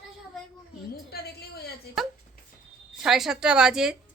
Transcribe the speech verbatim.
সবাই ঘুমিয়েছে, মুখটা দেখলেই বোঝা যাচ্ছে। সাড়ে সাতটা বাজে,